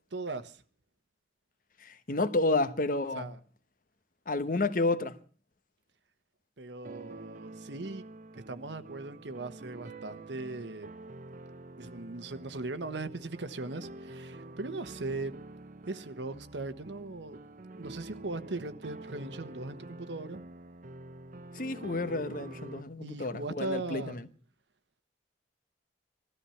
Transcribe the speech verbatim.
Todas. Y no todas, O pero sea, alguna que otra. pero sí estamos de acuerdo en que va a ser bastante. Nos nos salieron ahora las especificaciones, pero no sé. Es Rockstar. Yo no. No sé si jugaste Red Dead Redemption dos en tu computadora. Sí, jugué Red Dead Redemption dos en la Y computadora, jugué jugaste en el Play a. también.